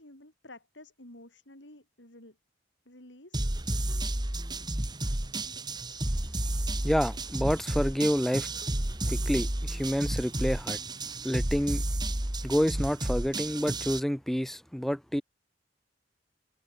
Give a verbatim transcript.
even practice emotionally rel- release? Yeah, bots forgive life quickly. Humans replay hurt. Letting go is not forgetting but choosing peace. Bot